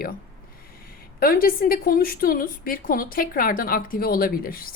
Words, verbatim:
Öncesinde konuştuğunuz bir konu tekrardan aktive olabilir.